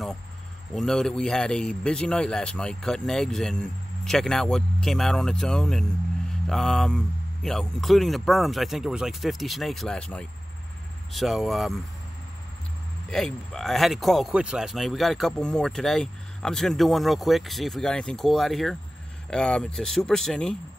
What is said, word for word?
will know that we had a busy night last night, cutting eggs and checking out what came out on its own, and um, you know, including the berms. I think there was like fifty snakes last night. So um, hey, I had to call quits last night. We got a couple more today. I'm just gonna do one real quick, see if we got anything cool out of here. Um, it's a Super Cine.